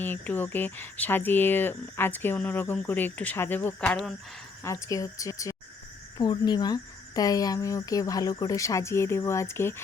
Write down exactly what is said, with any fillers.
একটু ওকে সাজিয়ে আজকে অন্যরকম করে একটু সাজাবো, কারণ আজকে হচ্ছে পূর্ণিমা, তাই আমি ওকে ভালো করে সাজিয়ে দেব আজকে।